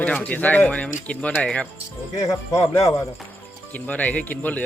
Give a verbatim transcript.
พี่น้องเสียไส้หัวเนี่ยมันกินบ่ได้ครับโอเคครับพร้อมแล้วว่ะกินบ่ได้คือกินบ่เหลือ